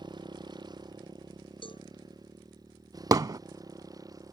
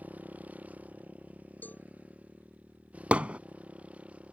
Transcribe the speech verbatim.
(no speech)